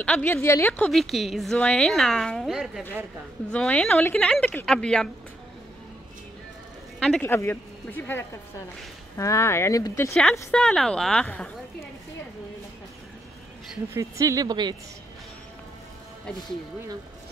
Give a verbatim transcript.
الابيض يليق بك. زوينه بارده بارده زوينه، ولكن عندك الابيض، عندك الابيض ماشي بحال هكا الفصاله. اه يعني بدلتي على الفصاله واخا، ولكن هذه سيره زوينه. شوفي انتي اللي بغيتي، هذه سيره زوينه.